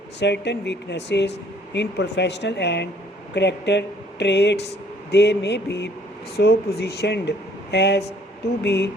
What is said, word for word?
certain weaknesses in professional and character traits. They may be so positioned as to be